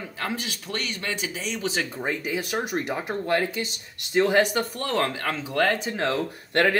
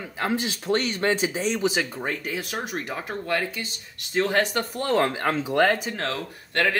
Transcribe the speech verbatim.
I'm just pleased, man. Today was a great day of surgery. Doctor Whitekus still has the flow. I'm, I'm glad to know that I didn't